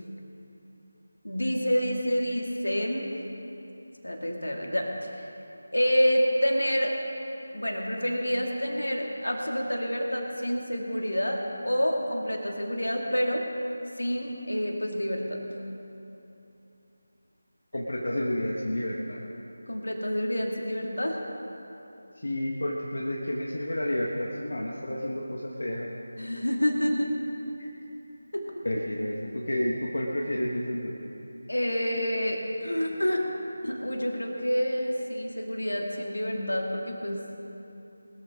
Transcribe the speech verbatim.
Dice, dice, dice, eh, tener, bueno, preferirías tener absoluta libertad sin seguridad o completa seguridad, pero sin, eh, pues, libertad. Completa seguridad sin libertad. Completa seguridad sin libertad. Sí, porque pues de qué me sirve la libertad si me van a estar haciendo cosas feas. Prefiero ese. ¿Tú qué, tú cuál prefieres de esas dos? Eh, uy, yo creo que sí, seguridad sin libertad, porque pues